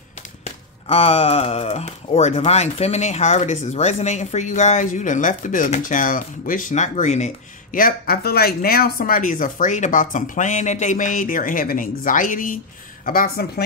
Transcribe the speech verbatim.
uh, or a divine feminine, however this is resonating for you guys, you done left the building, child. Wish not granted. Yep, I feel like now somebody is afraid about some plan that they made. They're having anxiety about some plan.